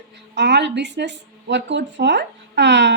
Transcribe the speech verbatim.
all business work out for uh,